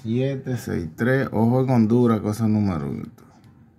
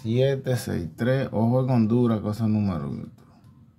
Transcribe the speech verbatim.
siete seis tres. Ojo en Honduras con esos numeritos.